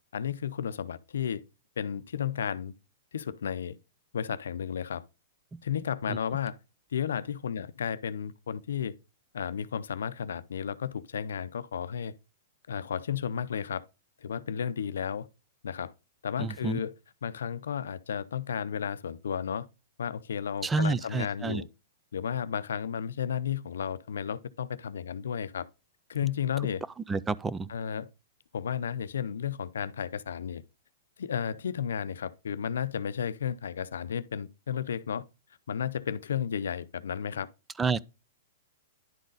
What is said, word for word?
อันนี้คือคุณสมบัติที่เป็นที่ต้องการที่สุดในบริษัทแห่งหนึ่งเลยครับ ทีนี้กลับมาเนาะว่า อืม ดีแล้วล่ะที่คุณเนี่ยกลายเป็นคนที่ อ่า มีความสามารถขนาดนี้ แล้วก็ถูกใช้งาน ก็ขอให้ อ่า ขอชื่นชมมากเลยครับ ถือว่าเป็นเรื่องดีแล้วนะครับ แต่ว่อาือคฮืึ อบางครั้งก็อาจจะต้องการเวลาส่วนตัวเนาะว่า โอเค เราใชกำลังทำงาน่ อยู่ ๆ ๆ หรือว่าบางครั้งมันไม่ใช่หน้าที่ของเรา ทำไมเราไป ต้องไปทำอย่างนั้นด้วยครับ คือจริง ๆ แล้วถเูนี่ย กต้องเลยครับผม อ่า ผมว่านะ อย่างเช่น เรื่องของการถ่ายเอกสารนี่ ที่ อ่า ที่ทำงานเนี่ยครับ คือมันน่าจะไม่ใช่เครื่องถ่ายเอกสารที่เป็นเครื่องเล็ก ๆ เนาะ มันน่าจะเป็นเครื่องใหญ่ ๆ แบบนั้นไหมครับ? ใช่